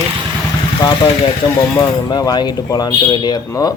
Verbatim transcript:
பாப்பாவுக்கு ஏதாச்சும் பொம்மை வாங்கினா வாங்கிட்டு போகலான்ட்டு வெளியே இருந்தோம்.